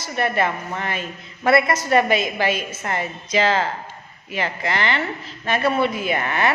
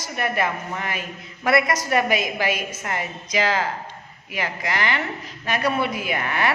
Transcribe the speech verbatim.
sudah damai, mereka sudah baik-baik saja, ya kan? Nah, kemudian